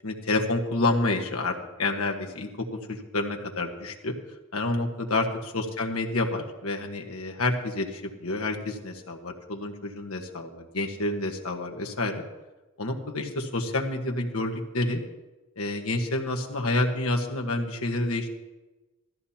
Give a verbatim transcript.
Şimdi telefon kullanma yaşı artık, yani, neredeyse ilkokul çocuklarına kadar düştü. Hani, o noktada artık sosyal medya var ve, hani, eee, herkes erişebiliyor. Herkesin hesabı var. Çoluğun çocuğun da hesabı var. Gençlerin de hesabı var vesaire. O noktada, işte, sosyal medyada gördükleri, eee, gençlerin aslında hayal dünyasında ben bir şeyleri değiş